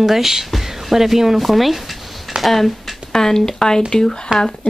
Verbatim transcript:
English, whatever you want to call me. Um, and I do have